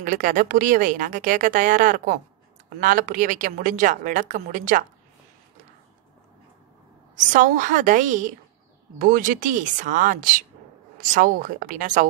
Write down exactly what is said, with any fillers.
எங்களுக்கு அதை புரிய வை, நாங்கள் கேட்க தயாராக இருக்கோம். உன்னால் புரிய வைக்க முடிஞ்சா, விளக்க முடிஞ்சா. சௌஹதை பூஜிதி சாஞ்ச். சௌஹ் அப்படின்னா சௌ